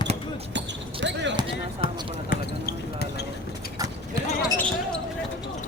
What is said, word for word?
Nasama pala talaga, no? Lalaro.